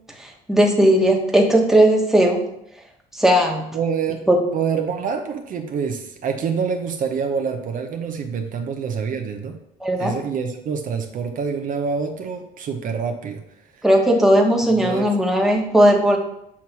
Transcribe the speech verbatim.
Decidiría estos tres deseos. O sea, Poder, po- poder volar porque pues a quién no le gustaría volar, por algo nos inventamos los aviones, ¿no? Eso, ¿verdad? y eso nos transporta de un lado a otro súper rápido. Creo que todos hemos soñado en Entonces, alguna vez poder volar.